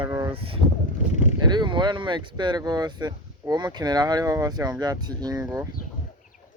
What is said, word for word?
rwose rero uyu muhora n'umu expert rwose uwo mukenera aho ariho hose wambwira ati ingo